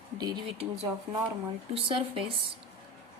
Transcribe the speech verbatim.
derivatives of normal to surface